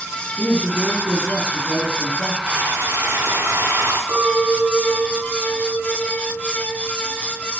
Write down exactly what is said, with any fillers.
Incidente esatto, zero contatto.